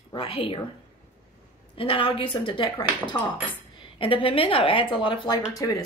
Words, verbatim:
right here. And then I'll use them to decorate the tops. And the pimento adds a lot of flavor to it